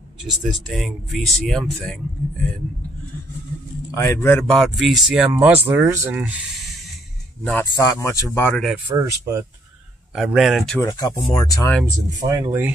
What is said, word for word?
just this dang V C M thing. And I had read about V C M muzzlers and not thought much about it at first, but I ran into it a couple more times, and finally